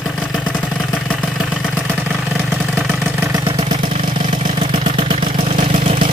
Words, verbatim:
(no speech)